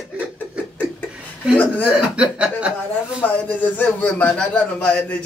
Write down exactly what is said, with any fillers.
Mana mana mana mana